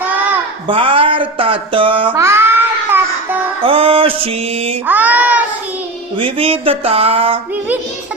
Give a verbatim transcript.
भारतात अशी विविधता